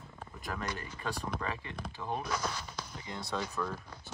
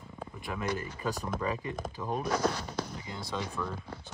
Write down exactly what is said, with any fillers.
which I made a custom bracket to hold it. Again, sorry for